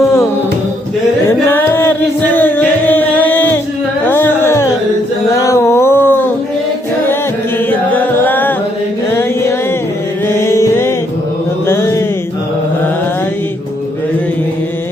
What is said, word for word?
तेरे प्यार से